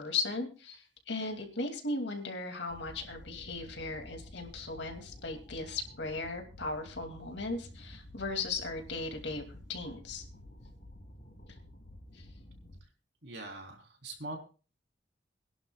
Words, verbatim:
person, and it makes me wonder how much our behavior is influenced by these rare, powerful moments versus our day to day routines. Yeah, small